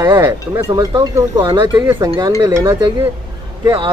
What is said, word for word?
है, तो मैं समझता हूँ कि उनको आना चाहिए, संज्ञान में लेना चाहिए कि